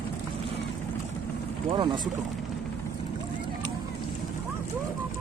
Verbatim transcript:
বড় না ছোট?